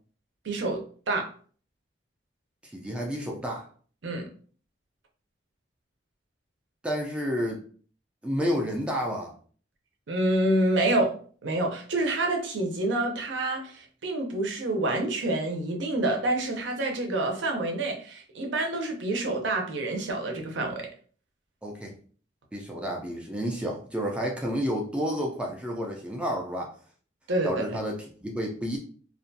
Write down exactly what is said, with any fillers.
比手大。体积还比手大，嗯，但是没有人大吧？嗯，没有没有，就是它的体积呢，它并不是完全一定的，但是它在这个范围内，一般都是比手大、比人小的这个范围。OK，比手大，比人小，就是还可能有多个款式或者型号是吧？对对对。导致它的体积会不一。